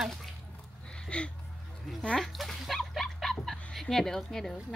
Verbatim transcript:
Hả? Nghe được, nghe được.